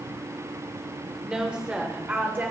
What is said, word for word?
No, sir. Our